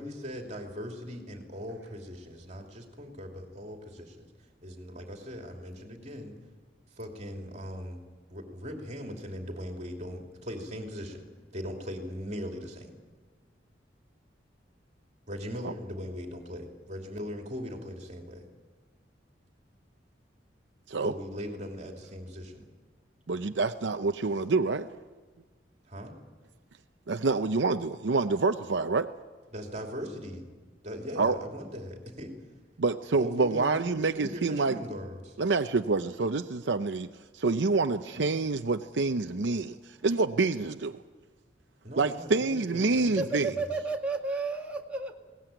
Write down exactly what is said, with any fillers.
We said diversity in all positions, not just point guard, but all positions. Is like I said, I mentioned again, fucking um, Rip Hamilton and Dwayne Wade don't play the same position. They don't play nearly the same. Reggie Miller and Dwayne Wade don't play. Reggie Miller and Kobe don't play the same way. So we label them at the same position. But you, that's not what you want to do, right? Huh? That's not what you want to do. You want to diversify, right? That's diversity. That, yeah, right. I want that. But so, but why do you make it seem like? Let me ask you a question. So this is something. So you want to change what things mean? This is what business do. No, like things mean things.